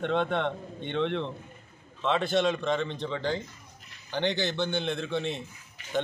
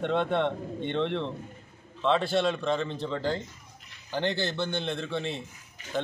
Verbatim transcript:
తర్వాత ఈరోజు పాఠశాలలు ప్రారంభించబడ్డాయి. అనేక ఇబ్బందులను ఎదుర్కొని